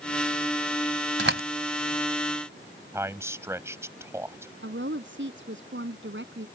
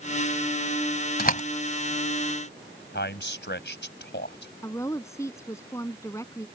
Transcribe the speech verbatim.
Time stretched taut. A row of seats was formed directly